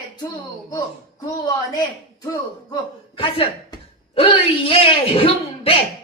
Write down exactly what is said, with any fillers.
두고 구원에 두고 가슴 의의 흉배